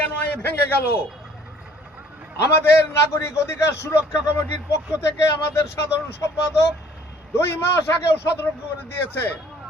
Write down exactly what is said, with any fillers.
ভেঙে গেল। আমাদের নাগরিক অধিকার সুরক্ষা কমিটির পক্ষ থেকে আমাদের সাধারণ সম্পাদক দুই মাস আগেও সতর্ক করে দিয়েছে